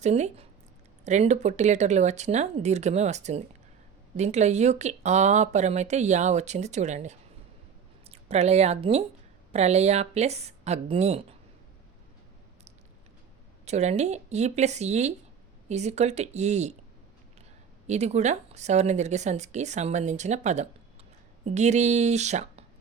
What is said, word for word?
వస్తుంది. రెండు పొట్టి లెటర్లు వచ్చిన దీర్ఘమే వస్తుంది. దీంట్లో యూకి ఆ పరం అయితే యా వచ్చింది చూడండి. ప్రళయాగ్ని, ప్రళయ ప్లస్ అగ్ని. చూడండి ఈ ప్లస్ ఈ ఈజ్ ఈక్వల్ టు ఈ. ఇది కూడా సవర్ణ దీర్ఘ సంధికి సంబంధించిన పదం. గిరీష